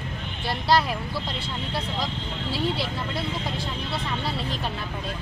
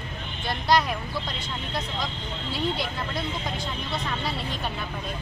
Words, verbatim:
जनता है उनको परेशानी का सबब नहीं देखना पड़े, उनको परेशानियों का सामना नहीं करना पड़े।